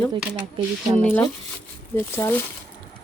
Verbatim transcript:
এখানে এক কেজি চাল নিলাম, যে চাল